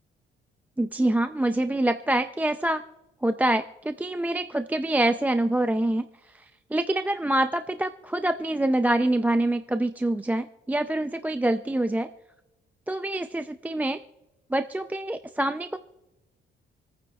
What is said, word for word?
जी हाँ, मुझे भी लगता है कि ऐसा होता है क्योंकि मेरे खुद के भी ऐसे अनुभव रहे हैं। लेकिन अगर माता-पिता खुद अपनी जिम्मेदारी निभाने में कभी चूक जाएं या फिर उनसे कोई गलती हो जाए, तो वे इस स्थिति में बच्चों के सामने को